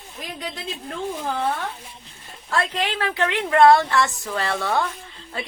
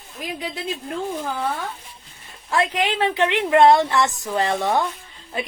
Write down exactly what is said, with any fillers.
Uy, ang ganda ni Blue, ha? Okay, Ma'am Corinne Brown as well, oh.